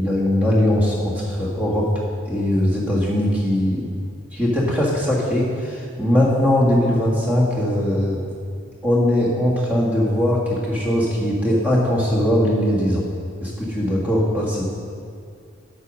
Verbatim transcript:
Il y a une alliance entre Europe et les États-Unis qui, qui était presque sacrée. Maintenant, en deux mille vingt-cinq, euh, on est en train de voir quelque chose qui était inconcevable il y a dix ans. Est-ce que tu es d'accord, Bassem?